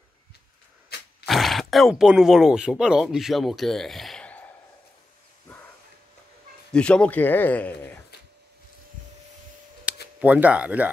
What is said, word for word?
È un po' nuvoloso, però diciamo che diciamo che può andare, dai.